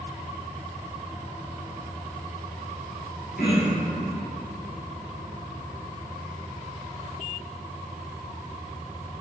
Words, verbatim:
(no speech)